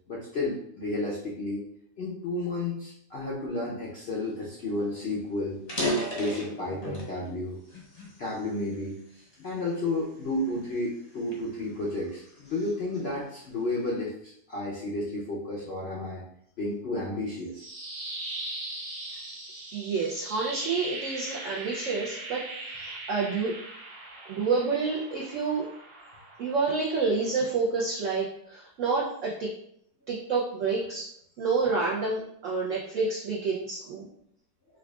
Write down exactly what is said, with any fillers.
But still, realistically, in two months, I have to learn Excel, S Q L, S Q L, basic Python, Tableau, Tableau maybe, and also do two, three, two to three projects. Do you think that's doable if I seriously focus, or am I being too ambitious? Yes, honestly, it is ambitious, but uh, do, doable if you you are like a laser focused, like not a tick TikTok breaks, no random uh, Netflix begins.